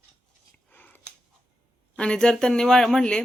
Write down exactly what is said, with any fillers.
आणि जर त्यांनी वा म्हणले